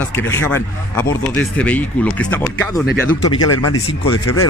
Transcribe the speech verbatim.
que viajaban a bordo de este vehículo que está volcado en el viaducto Miguel Alemán y cinco de febrero.